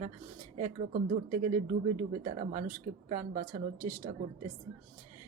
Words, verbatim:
একরকম ধরতে গেলে ডুবে ডুবে তারা মানুষকে প্রাণ বাঁচানোর চেষ্টা করতেছে।